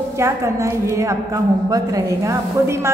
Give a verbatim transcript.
क्या करना है ये आपका होमवर्क रहेगा, आपको दिमाग